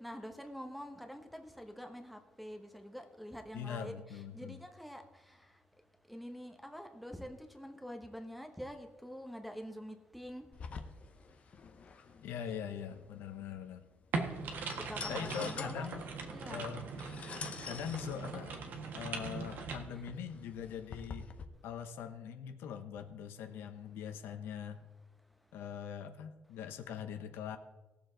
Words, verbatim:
Nah dosen ngomong, kadang kita bisa juga main H P, bisa juga lihat yang ya, lain. Betul. Jadinya kayak ini nih apa dosen tuh cuman kewajibannya aja gitu ngadain Zoom meeting. Iya iya iya benar benar benar. Nah itu kadang ya. uh, kadang soal uh, pandemi ini juga jadi alasan gitu loh buat dosen yang biasanya uh, apa nggak suka hadir di kelas